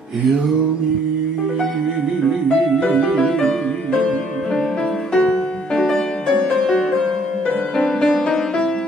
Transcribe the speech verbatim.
Heal me.